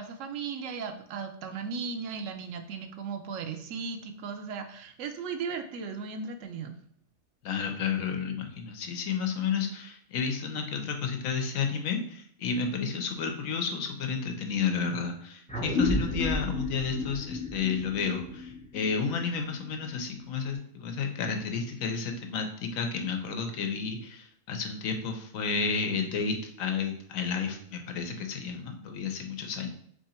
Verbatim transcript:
esa familia y adop- adopta una niña y la niña tiene como poderes psíquicos, o sea, es muy divertido, es muy entretenido. Claro, claro, claro, me lo imagino. Sí, sí, más o menos he visto una que otra cosita de ese anime y me pareció súper curioso, súper entretenido, la verdad. Sí, fácil un día, un día de estos, este, lo veo. Eh, un anime más o menos así con esas, con esa característica y esa temática que me acuerdo que vi hace un tiempo fue Date Night Life, me parece que se llama. Lo vi hace muchos años.